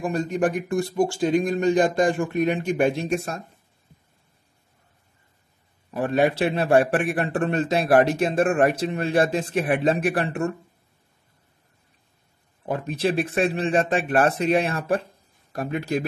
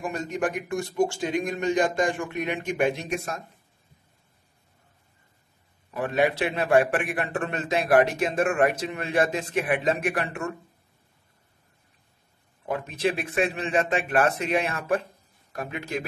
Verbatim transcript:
को मिलती है। बाकी टू स्पोक स्टीयरिंग व्हील मिल जाता है अशोक लीलैंड की बैजिंग के साथ। और लेफ्ट साइड में वाइपर के कंट्रोल मिलते हैं गाड़ी के अंदर, और राइट साइड में मिल जाते हैं इसके हेडलैम्प के कंट्रोल। और पीछे बिग साइज मिल जाता है ग्लास एरिया यहाँ पर कंप्लीट केबिन